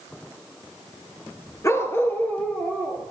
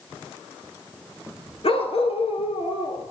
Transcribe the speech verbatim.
(no speech)